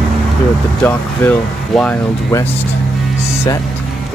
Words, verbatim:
Here at the Dockville Wild West set.